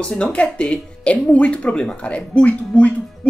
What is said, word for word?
você não quer ter, é muito problema, cara. É muito, muito, muito